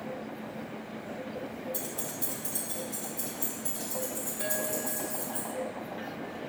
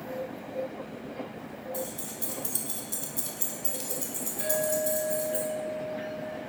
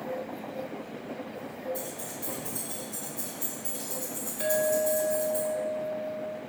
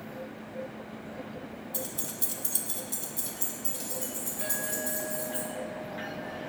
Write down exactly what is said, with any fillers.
(no speech)